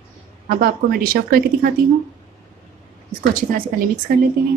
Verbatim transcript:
अब आपको मैं डिश आउट करके दिखाती हूँ। इसको अच्छी तरह से पहले मिक्स कर लेते हैं।